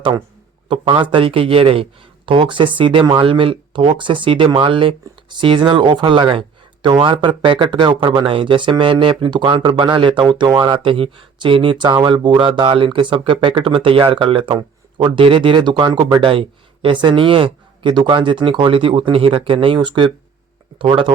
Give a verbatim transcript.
हूँ तो पांच तरीके ये रहे। थोक से सीधे माल में थोक से सीधे माल ले, सीजनल ऑफर लगाएं, त्यौहार पर पैकेट के ऑफर बनाएं। जैसे मैंने अपनी दुकान पर बना लेता हूँ, त्यौहार आते ही चीनी, चावल, बूरा, दाल, इनके सबके पैकेट में तैयार कर लेता हूँ और धीरे धीरे दुकान को बढ़ाएं। ऐसे नहीं है कि दुकान जितनी खोली थी उतनी ही रखे, नहीं, उसके थोड़ा थोड़ा